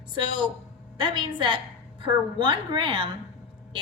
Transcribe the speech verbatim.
So that means that per one gram